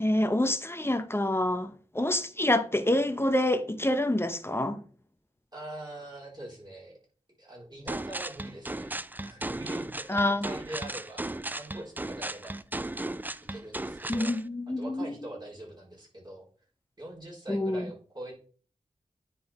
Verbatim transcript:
えー、オーストリアか。オーストリアって英語で行けるんですか？あーとですね、あの田舎は無理ですね。海ああ、沿いであれば、観光地とかであれば行けるんですけうど、あと若いん。人は大丈夫なんですけど、40お歳くらいー、を超え